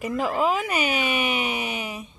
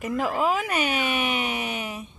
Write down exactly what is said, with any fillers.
Cái nỗ nè.